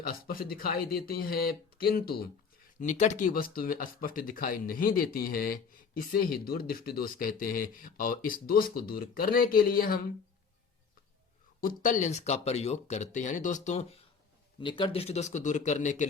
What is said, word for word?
स्पष्ट दिखाई देती हैं किंतु निकट की वस्तु में स्पष्ट दिखाई नहीं देती हैं, इसे ही दूरदृष्टि दोष कहते हैं। और इस दोष को दूर करने के लिए हम उत्तल लेंस का प्रयोग करते हैं। यानी दोस्तों निकट दृष्टि दोष को दूर करने के